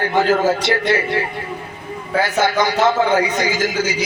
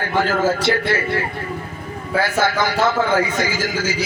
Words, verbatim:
बुजुर्ग अच्छे थे, पैसा कम था पर रईसी की जिंदगी जी